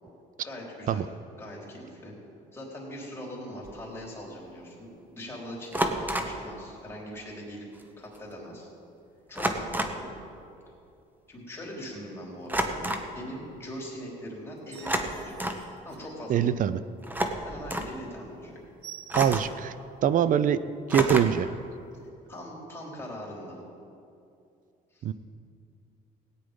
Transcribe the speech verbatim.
Gayet güzel, Tamam. gayet keyifli. Zaten bir sürü alanın var. Tarlaya salacağım diyorsun. Dışarıda da çiftçi uğraşamaz. Herhangi bir şey de gelip katledemez. Çok Şimdi şöyle düşündüm ben bu arada. Benim Jersey ineklerimden elli tane olacak. Tamam, çok fazla. elli tane. Hemen elli tane olacak. Azıcık. Tamam, böyle getirince. Tam tam kararında. Hı.